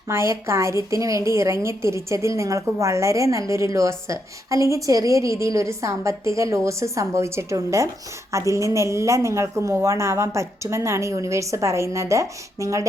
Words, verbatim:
മായ കാര്യത്തിന് വേണ്ടി ഇറങ്ങി തിരിച്ചതിൽ നിങ്ങൾക്ക് വളരെ നല്ലൊരു ലോസ് അല്ലെങ്കിൽ ചെറിയ രീതിയിലൊരു സാമ്പത്തിക ലോസ് സംഭവിച്ചിട്ടുണ്ട്. അതിൽ നിന്നെല്ലാം നിങ്ങൾക്ക് മൂവ് ഓൺ ആവാൻ പറ്റുമെന്നാണ് യൂണിവേഴ്സ് പറയുന്നത്. നിങ്ങളുടെ